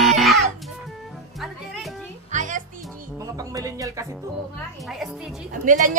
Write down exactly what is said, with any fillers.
Ano tiri? I S T G. Mga pang millennial kasi to. Oo nga eh. I S T G. Millennial.